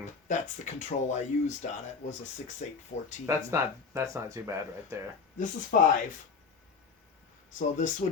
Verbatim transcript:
That's the control I used on it, was a six eight fourteen. That's not that's not too bad right there. This is five. So this would